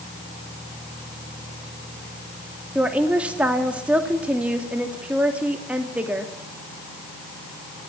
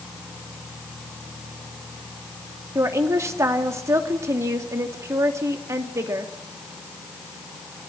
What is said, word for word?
Your English style still continues in its purity and vigor.